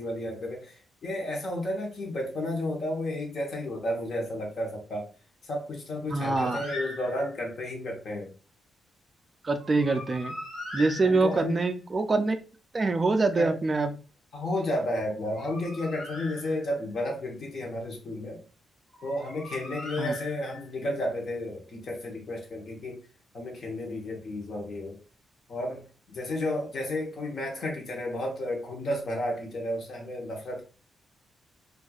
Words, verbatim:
वाली हरकतें, ये ऐसा होता है ना कि बचपना जो होता है वो एक जैसा ही होता है, मुझे ऐसा लगता है सबका। सब कुछ ना कुछ हाँ, हरकतें उस दौरान करते ही करते हैं। करते ही करते हैं, जैसे भी हम हो तो करने वो करने करते हैं, हो जाते हैं अपने आप। हो जाता है अपना। हम क्या किया करते थे, जैसे जब बर्फ गिरती थी हमारे स्कूल में, तो हमें खेलने के लिए हाँ, ऐसे हम निकल जाते थे टीचर से रिक्वेस्ट करके कि हमें खेलने दीजिए प्लीज, और ये वो। और जैसे जो जैसे कोई मैथ्स का टीचर है, बहुत खुंदस भरा टीचर है, उससे हमें नफरत